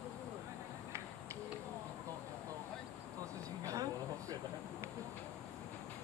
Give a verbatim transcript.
做事情啊。